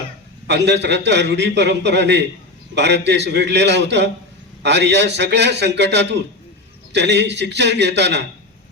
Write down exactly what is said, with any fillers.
अंधश्रद्धा रूढी परंपराने भारत देश वेढलेला होता आणि या सगळ्या संकटातून त्यांनी शिक्षण घेताना